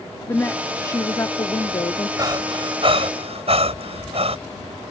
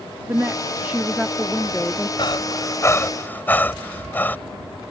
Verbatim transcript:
The next she was at the window, waiting.